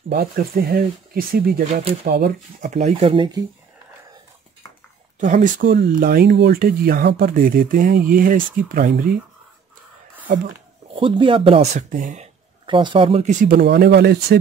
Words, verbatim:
बात करते हैं किसी भी जगह पे पावर अप्लाई करने की, तो हम इसको लाइन वोल्टेज यहाँ पर दे देते हैं। ये है इसकी प्राइमरी। अब ख़ुद भी आप बना सकते हैं, ट्रांसफार्मर किसी बनवाने वाले से